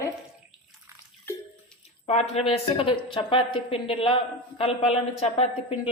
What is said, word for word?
water వేసి కొద్దిగా చపాతీ పిండిలా కలపాలని చపాతీ పిండి